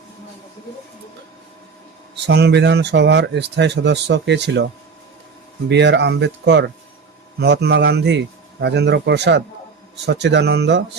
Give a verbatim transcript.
সংবিধান সভার স্থায়ী সদস্য কে ছিল? বি আর আম্বেদকর, মহাত্মা গান্ধী, রাজেন্দ্র প্রসাদ, সচ্চিদানন্দ